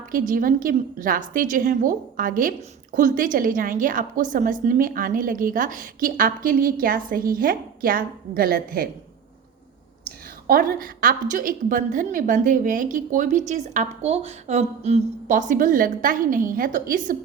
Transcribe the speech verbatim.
आपके जीवन के रास्ते जो हैं वो आगे खुलते चले जाएंगे। आपको समझने में आने लगेगा कि आपके लिए क्या सही है, क्या गलत है। और आप जो एक बंधन में बंधे हुए हैं कि कोई भी चीज़ आपको पॉसिबल लगता ही नहीं है, तो इस